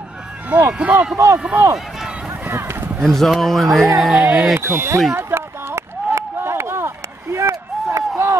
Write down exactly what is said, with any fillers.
Come on, come on, come on, come on. End zone and incomplete.